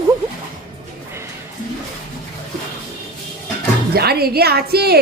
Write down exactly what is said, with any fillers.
যা রেগে আছে